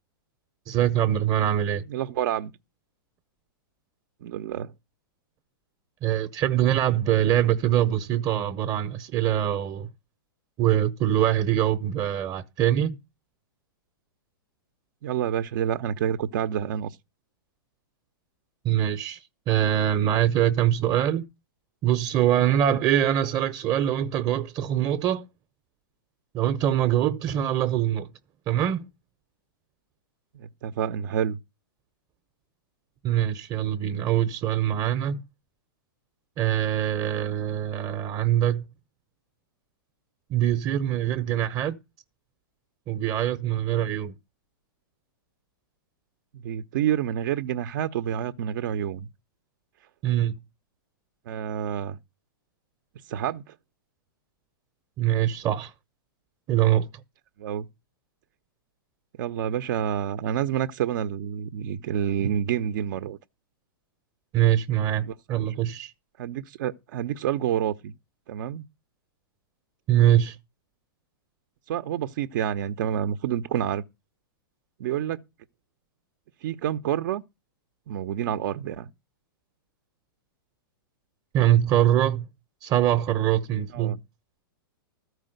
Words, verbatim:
ازيك يا عبد الرحمن عامل ايه؟ ايه الاخبار يا عبد؟ الحمد لله. أه تحب نلعب لعبة كده بسيطة عبارة عن أسئلة و... وكل واحد يجاوب آه، على التاني. يلا يا باشا، ليه لا؟ انا كده كده كنت قاعد زهقان اصلا. ماشي، أه معايا كده كام سؤال. بص، هو هنلعب ايه؟ أنا أسألك سؤال، لو أنت جاوبت تاخد نقطة، لو أنت ما جاوبتش أنا اللي هاخد النقطة. تمام؟ اتفقنا، حلو. ماشي، يلا بينا. أول سؤال معانا، أه عندك: بيطير من غير جناحات وبيعيط من غير عيون. بيطير من غير جناحات وبيعيط من غير عيون. مم. آه السحاب. ماشي، صح، كده نقطة. أو. يلا يا باشا، انا لازم اكسب انا ال- ال- الجيم دي المره دي. ماشي معاك، بص يا يلا باشا، خش. هديك سؤال هديك سؤال جغرافي. تمام. ماشي. سؤال هو بسيط يعني يعني تمام، المفروض ان تكون عارف. بيقول لك في كام قاره موجودين على الارض يعني. كم قارة؟ سبع قارات اه. المفروض.